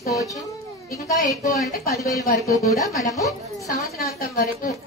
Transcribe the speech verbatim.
తీసుకోవచ్చు. ఇంకా ఎక్కువ అంటే పదివేల వరకు కూడా మనము సంవత్సరాంతం వరకు